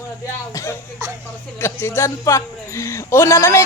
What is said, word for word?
Kasi dyan pa. Una na may